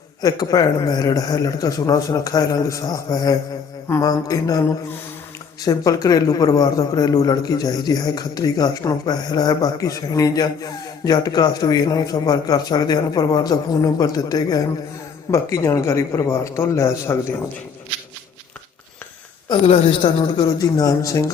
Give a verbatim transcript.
ਇੱਕ ਭੈਣ ਮੈਰਿਡ ਹੈ, ਲੜਕਾ ਸੋਹਣਾ ਸੁਨੱਖਾ ਹੈ, ਰੰਗ ਸਾਫ਼ ਹੈ। ਮੰਗ ਇਹਨਾਂ ਨੂੰ ਸਿੰਪਲ ਘਰੇਲੂ ਪਰਿਵਾਰ ਤੋਂ ਘਰੇਲੂ ਲੜਕੀ ਚਾਹੀਦੀ ਹੈ। ਖੱਤਰੀ ਕਾਸਟ ਨੂੰ ਪਹਿਲ ਹੈ, ਬਾਕੀ ਸੈਣੀ ਜਾਂ ਜੱਟ ਕਾਸਟ ਵੀ ਇਹਨਾਂ ਨੂੰ ਸੰਪਰਕ ਕਰ ਸਕਦੇ ਹਨ। ਪਰਿਵਾਰ ਦਾ ਫੋਨ ਨੰਬਰ ਦਿੱਤੇ ਗਏ ਹਨ, ਬਾਕੀ ਜਾਣਕਾਰੀ ਪਰਿਵਾਰ ਤੋਂ ਲੈ ਸਕਦੇ ਹੋ ਜੀ। ਅਗਲਾ ਰਿਸ਼ਤਾ ਨੋਟ ਕਰੋ ਜੀ। ਨਾਮ ਸਿੰਘ